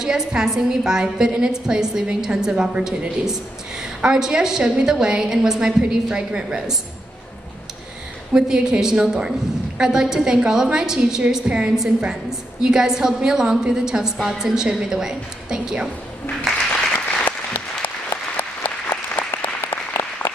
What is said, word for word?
R G S passing me by, but in its place leaving tons of opportunities. R G S showed me the way and was my pretty fragrant rose, with the occasional thorn. I'd like to thank all of my teachers, parents, and friends. You guys helped me along through the tough spots and showed me the way. Thank you.